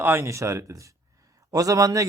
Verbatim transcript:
aynı işaretlidir. O zaman ne